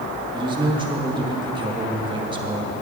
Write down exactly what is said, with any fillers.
It is natural to get the cavalry things going.